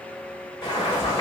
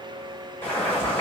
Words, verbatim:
(no speech)